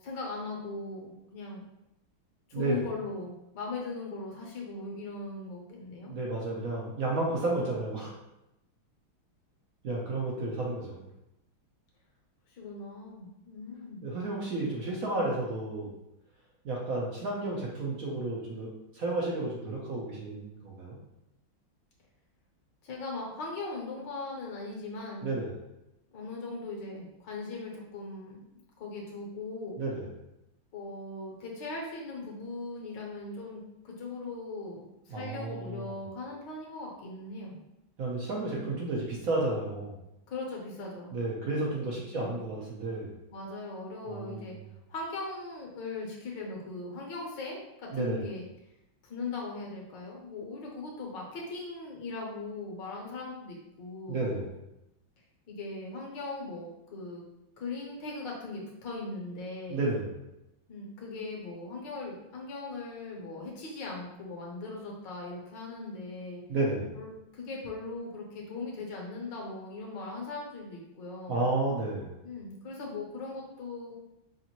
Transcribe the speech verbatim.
생각 안 하고 그냥 좋은 네. 걸로 마음에 드는 걸로 사시고 이런 거겠네요. 네 맞아요. 그냥 양말 비싼 거 있잖아요. 그냥 그런 것들 사는 거죠. 그러시구나. 음. 선생님 혹시 좀 실생활에서도 약간 친환경 제품 쪽으로 좀 더 사용하시려고 좀 노력하고 계신 건가요? 제가 막 환경 운동가는 아니지만 네네. 어느 정도 이제 관심을 조금 거기에 두고 네네. 어, 대체할 수 있는 부분이라면 좀 그쪽으로 살려고 아. 노력하는 편인 것 같기는 해요. 그냥 친환경 제품 좀 더 이제 비싸잖아요. 그렇죠, 비싸죠. 네, 그래서 좀 더 쉽지 않은 것 같은데. 맞아요, 어려워요. 어. 이제 환경을 지키려면 그 환경세 같은 네네. 게 붙는다고 해야 될까요? 뭐 오히려 그것도 마케팅이라고 말하는 사람들도 있고. 네네. 이게 환경 뭐 그 그린 태그 같은 게 붙어 있는데. 네네. 음, 그게 뭐 환경을 환경을 뭐 해치지 않고 뭐 만들어졌다 이렇게 하는데. 네네. 별, 그게 별로 그렇게 도움이 되지 않는다 뭐 이런 말 하는 사람들도 있고요. 아, 네. 음, 그래서 뭐 그런 것도